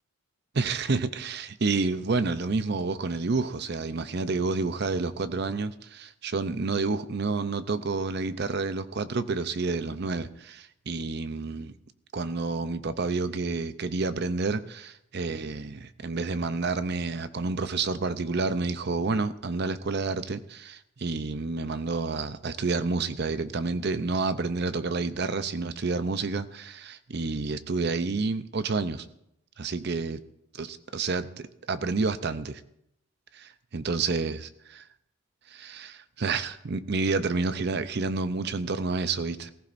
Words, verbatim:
Y bueno, lo mismo vos con el dibujo, o sea, imagínate que vos dibujás de los cuatro años, yo no dibujo, no, no toco la guitarra de los cuatro, pero sí de los nueve. Y mm, cuando mi papá vio que quería aprender, eh, en vez de mandarme a- con un profesor particular, me dijo, bueno, anda a la escuela de arte y me mandó a, a estudiar música directamente, no a aprender a tocar la guitarra, sino a estudiar música. Y estuve ahí ocho años. Así que, o o sea, te- aprendí bastante. Entonces, mi vida terminó gira- girando mucho en torno a eso, ¿viste?